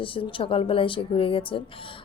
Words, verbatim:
সকালবেলা এসে ঘুরে গেছেন।